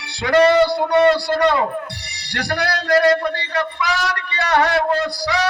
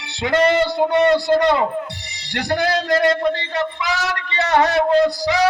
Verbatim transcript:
सुनो सुनो सुनो, जिसने मेरे पति का अपमान किया है वो सब